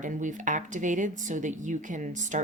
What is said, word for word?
and we've activated so that you can start